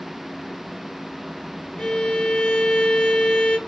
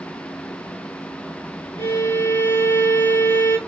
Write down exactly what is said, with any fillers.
(no speech)